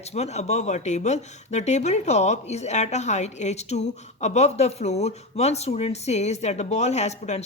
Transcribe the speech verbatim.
H one above a table. The tabletop is at a height H two above the floor. One student says that the ball has potential